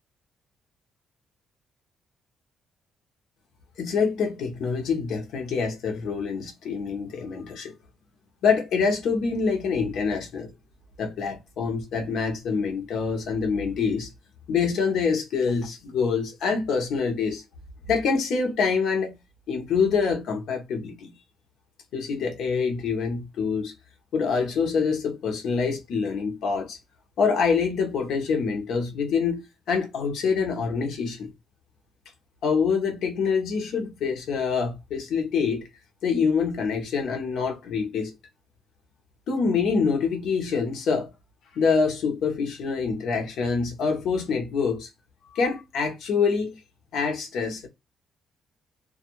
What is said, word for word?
It's like the technology definitely has the role in streaming their mentorship. But it has to be like an international. The platforms that match the mentors and the mentees based on their skills, goals, and personalities that can save time and improve the compatibility. You see, the A I driven tools would also suggest the personalized learning paths or highlight the potential mentors within and outside an organization. However, the technology should face, uh, facilitate the human connection and not replace it. Too many notifications, uh, the superficial interactions, or forced networks can actually add stress.